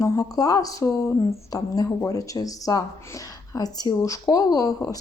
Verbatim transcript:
класу, там не говорячи за цілу школу,